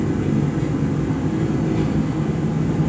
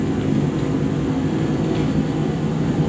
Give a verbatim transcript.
(no speech)